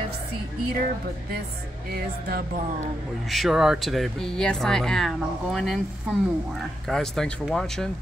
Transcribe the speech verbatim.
K F C eater, but this is the bomb. Well, you sure are today. Yes, darling. I am. I'm going in for more. Guys, thanks for watching.